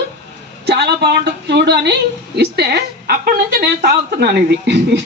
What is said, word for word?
చాలా బాగుంటుంది చూడు అని ఇస్తే అప్పటి నుంచి నేను తాగుతున్నాను ఇది.